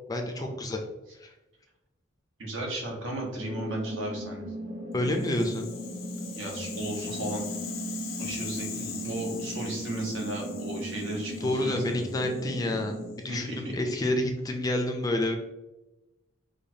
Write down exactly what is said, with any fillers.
Bence çok güzel. Güzel şarkı ama Dream On bence daha efsane. Öyle mi diyorsun? Ya solosu falan aşırı zevkli. O solisti mesela o şeyleri çıktı. Doğru da beni ikna ettin ya. Bir düşündüm, eskileri gittim geldim böyle.